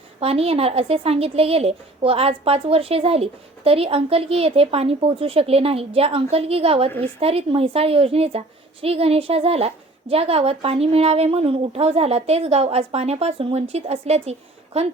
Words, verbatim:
पाणी येणार असे सांगितले गेले व आज पाच वर्षे झाली तरी अंकलगी येथे पाणी पोहोचू शकले नाही. ज्या अंकलगी गावात विस्तारित म्हैसाळ योजनेचा श्री गणेशा झाला, ज्या गावात पाणी मिळावे म्हणून उठाव झाला, तेच गाव आज पाण्यापासून वंचित असल्याची खंत